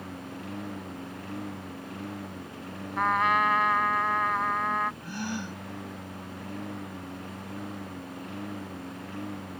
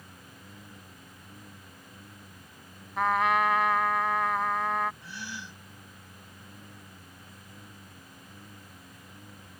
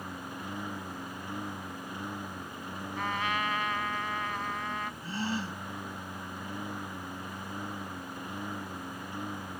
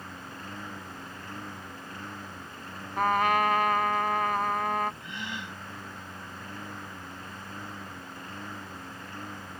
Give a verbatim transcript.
(no speech)